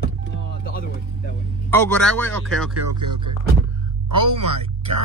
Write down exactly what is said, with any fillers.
Uh, the other way, that way. Oh, go that way? Okay, okay, okay, okay. Oh my God.